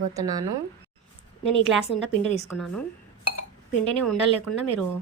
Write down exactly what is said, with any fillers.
పోతున్నాను. నేను ఈ గ్లాస్ నిండా పిండి తీసుకున్నాను. పిండిని ఉండలు లేకుండా మీరు